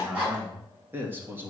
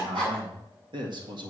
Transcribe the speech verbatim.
This was